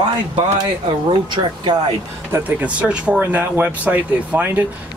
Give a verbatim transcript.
Why buy a road trek guide that they can search for in that website? They find it,